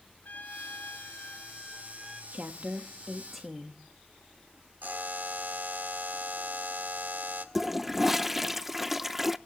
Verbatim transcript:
Chapter eighteen.